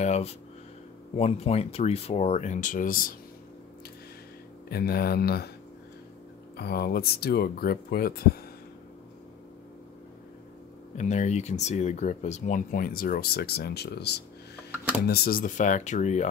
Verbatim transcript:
have one point three four inches. And then uh, let's do a grip width. And there you can see the grip is one point zero six inches. And this is the factory